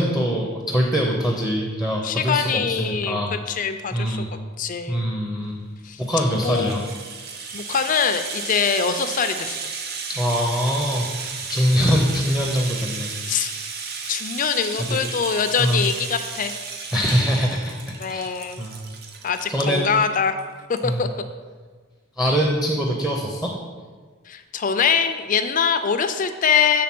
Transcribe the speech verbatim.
또 절대 못하지. 내가 봐줄 수가 시간이 없으니까. 그치 봐줄 수가 음, 없지. 음, 모카는 몇 살이야? 모카는 이제 여섯 살이 됐어. 아, 중년, 중년 정도 됐네. 중년인가? 그래도 여전히 애기 같아. 음, 아직 전에 건강하다. 음, 다른 친구도 키웠었어? 전에 옛날 어렸을 때